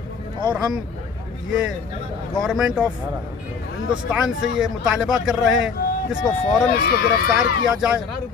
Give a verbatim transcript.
और हम ये गवर्नमेंट ऑफ हिंदुस्तान से ये मुतालबा कर रहे हैं कि इसको फ़ौरन इसको गिरफ्तार किया जाए।